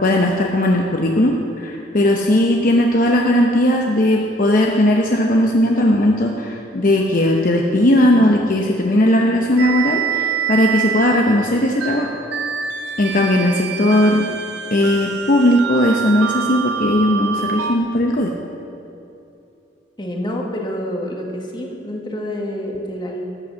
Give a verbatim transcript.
puede no estar como en el currículum, pero sí tiene todas las garantías de poder tener ese reconocimiento al momento de que te despidan o de que se termine la relación laboral, para que se pueda reconocer ese trabajo. En cambio, en el sector eh, público eso no es así, porque ellos no se rigen por el código. Eh, no, pero lo que sí, dentro de, de la